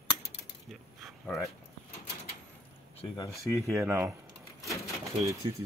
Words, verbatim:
Yep. All right. So you can see here now. So the teeth is